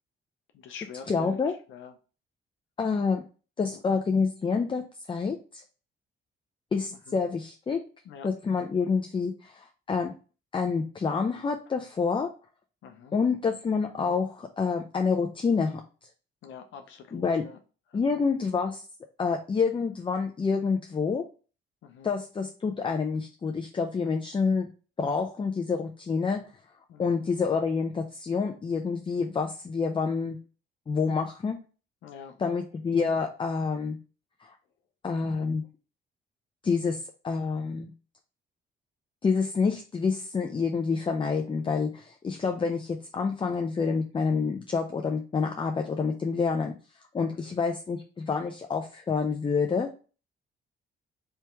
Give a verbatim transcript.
Das Ich schwerfällt, glaube, ja. äh, das Organisieren der Zeit ist Mhm. sehr wichtig, Ja. dass man irgendwie, ähm, einen Plan hat davor Mhm. und dass man auch, äh, eine Routine hat. Ja, absolut, Weil ja. irgendwas, äh, irgendwann, irgendwo, Mhm. das das tut einem nicht gut. Ich glaube, wir Menschen brauchen diese Routine und Mhm. diese Orientation irgendwie, was wir wann wo machen, Ja. damit wir, ähm, ähm, dieses, ähm dieses Nichtwissen irgendwie vermeiden. Weil ich glaube, wenn ich jetzt anfangen würde mit meinem Job oder mit meiner Arbeit oder mit dem Lernen und ich Mhm. weiß nicht, wann ich aufhören würde